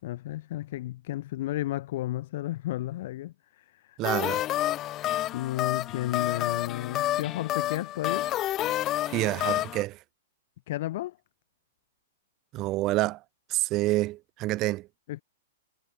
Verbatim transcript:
ما فيهاش. انا كان كان في دماغي مكوى مثلا ولا حاجة. لا لا. ممكن آه، فيها حرف كاف طيب. فيها حرف كاف. كنبة. هو لا، بس ايه حاجة تاني.